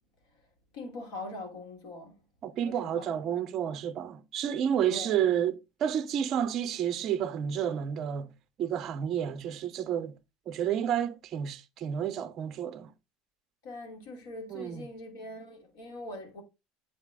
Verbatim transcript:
并不好找工作，哦，并不好找工作是吧？是因为对。是，但是计算机其实是一个很热门的一个行业啊，就是这个，我觉得应该挺挺容易找工作的。但就是最嗯近这边，因为我我